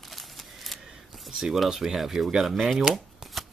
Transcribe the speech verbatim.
Let's see what else we have here. We got a manual